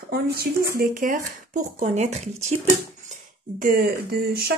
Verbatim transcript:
On utilise l'équerre pour connaître les types de, de chaque